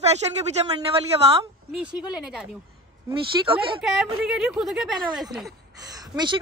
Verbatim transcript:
Fashion के पीछे मरने वाली आवाम। मिशी को लेने जा रही हूँ। मिशी को क्या है? मुझे कह रही है खुद के पहना हुआ इसने। मिशी